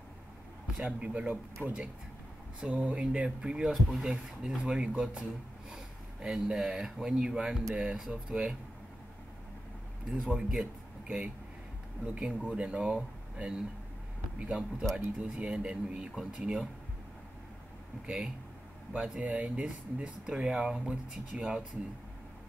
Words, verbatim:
sharp develop project. So in the previous project, this is where we got to, and uh, when you run the software, this is what we get. Okay, looking good and all, and we can put our details here and then we continue. Okay, but uh, in this in this tutorial I'm going to teach you how to